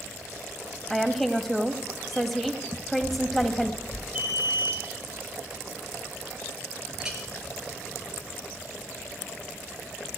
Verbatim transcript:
I am King O'Toole, says he, Prince and Plenipotentiary.